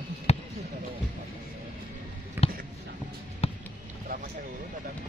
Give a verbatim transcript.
Setelah pakai dulu,